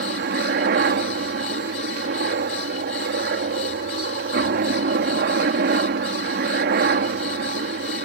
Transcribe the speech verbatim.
(no speech)